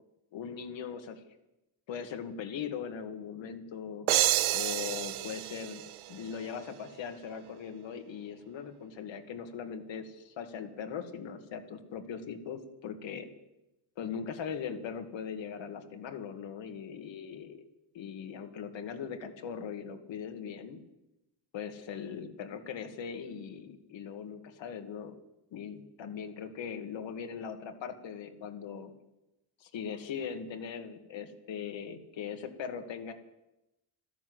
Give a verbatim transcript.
un niño, o sea, puede ser un peligro en algún momento, o puede ser, lo llevas a pasear, se va corriendo y es una responsabilidad que no solamente es hacia el perro, sino hacia tus propios hijos, porque pues nunca sabes si el perro puede llegar a lastimarlo, ¿no? Y, y, y aunque lo tengas desde cachorro y lo cuides bien, pues el perro crece y, y luego nunca sabes, ¿no? Y también creo que luego viene la otra parte de cuando si deciden tener este que ese perro tenga